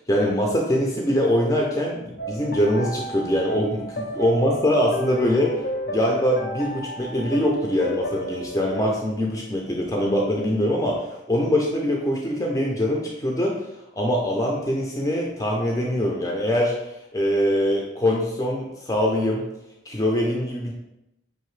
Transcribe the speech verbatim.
Yani masa tenisi bile oynarken bizim canımız çıkıyordu. Yani o, o masa aslında böyle galiba bir buçuk metre bile yoktur yani masanın genişliği. Yani maksimum bir buçuk metredir. Tam ebatlarını bilmiyorum ama onun başında bile koştururken benim canım çıkıyordu. Ama alan tenisini tahmin edemiyorum. Yani eğer e, kondisyon sağlayayım, kilo vereyim gibi bir